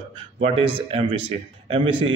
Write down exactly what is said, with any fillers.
What is M V C? M V C